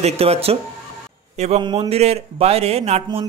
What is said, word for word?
দেখতে পাচ্ছ এবং মন্দিরের বাইরে নাট মন্দির